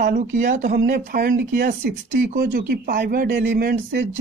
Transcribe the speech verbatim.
चालू किया तो हमने फाइंड किया सिक्सटी को, जो कि पाइवट एलिमेंट से